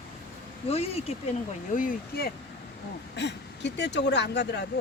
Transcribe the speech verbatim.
여유 있게 빼는 거예요. 여유 있게. 어. 깃대 쪽으로 안 가더라도